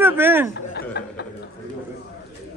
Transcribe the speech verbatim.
be.